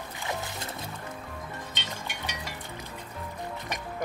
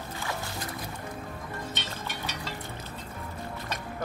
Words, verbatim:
(no speech)